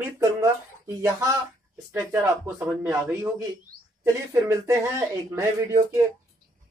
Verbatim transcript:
उम्मीद करूंगा कि यहाँ स्ट्रक्चर आपको समझ में आ गई होगी। चलिए फिर मिलते हैं एक नए वीडियो के